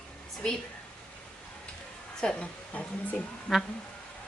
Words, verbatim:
Sweet. Sarap na. Natin sin. Ah.